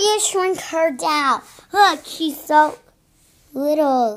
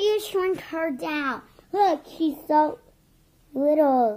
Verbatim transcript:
You shrink her down. Look, she's so little.